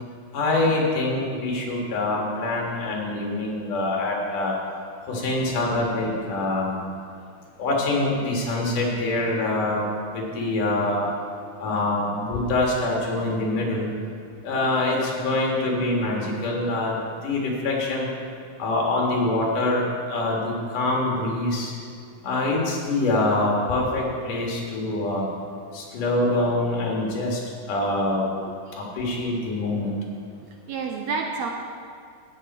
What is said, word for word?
I think we should uh, plan an evening uh, at uh, Hussein Sagar Lake. Uh, watching the sunset there uh, with the uh, uh, Buddha statue in the middle. Uh, it's going to be magical. Uh, the reflection uh, on the water, uh, the calm breeze. Uh, it's the uh, perfect place to uh, slow down and just uh, appreciate the moment. Yes, that's